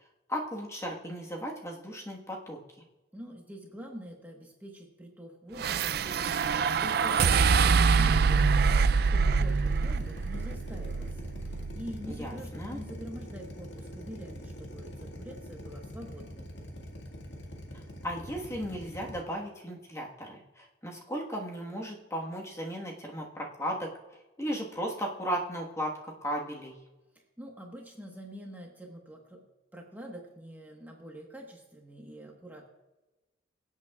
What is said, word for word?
Как лучше организовать воздушные потоки? Ну, здесь главное это обеспечить приток воздуха чтобы теплый воздух не застаивался. И не Ясно. загромождай, не загромождай корпус кабелями, чтобы циркуляция была свободной. А если нельзя добавить вентиляторы, насколько мне может помочь замена термопрокладок или же просто аккуратная укладка кабелей? Ну, обычно замена термопрокладок не на более качественные и аккуратные